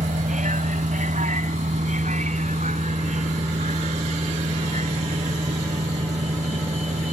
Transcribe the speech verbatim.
(no speech)